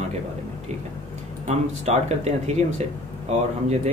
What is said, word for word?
के बारे में। ठीक है, हम स्टार्ट करते हैं एथेरियम से और हम ये देख